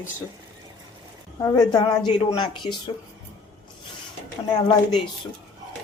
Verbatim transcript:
હવે ધાણા જીરું નાખીશું અને હલાવી દઈશું।